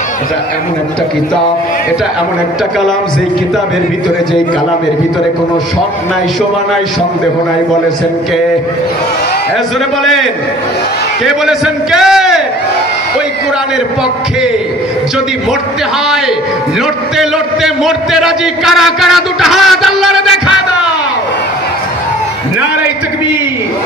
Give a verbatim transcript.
এটা এমন একটা কিতাব, এটা এমন একটা কালাম, যেই কিতাবের ভিতরে, যেই কালামের ভিতরে কোনো শক নাই, শোভা নাই, সন্দেহ নাই। বলেছেন কে? এজরে বলেন, কে বলেছেন? কে? ওই কোরআনের পক্ষে যদি মরতে হয়, লড়তে লড়তে মরতে রাজি কারা কারা? দুটো হাত আল্লাহরে দেখা দাও। নারে তাকবীর।